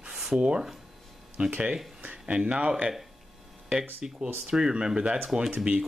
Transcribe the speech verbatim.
four, okay? And now at x equals three, remember that's going to be